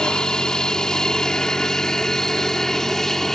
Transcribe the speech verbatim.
(no speech)